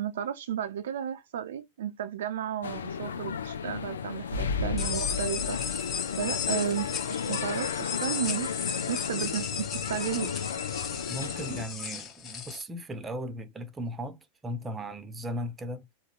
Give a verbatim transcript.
ما تعرفش بعد كده هيحصل ايه، انت في جامعة وشغل وبتشتغل تعمل حاجات تانية مختلفة، فلا ما تعرفش تستنى لسه بدنا نستعجل. ممكن يعني، بصي في الأول بيبقى لك طموحات، فأنت مع الزمن كده